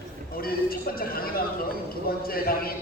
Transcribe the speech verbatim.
우리 첫 번째 강의 만큼 두 번째 강의